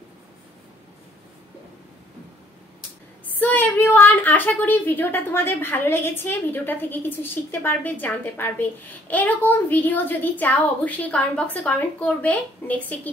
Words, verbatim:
So everyone, আশা করি ভিডিওটা তোমাদের ভালো লেগেছে, ভিডিওটা থেকে কিছু শিখতে পারবে, জানতে পারবে। এরকম ভিডিও যদি চাও অবশ্যই কমেন্ট বক্সে কমেন্ট করবে। নেক্সটে কি